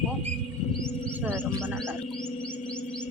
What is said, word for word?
இருக்கும். ஸோ ரொம்ப நல்லாயிருக்கும்.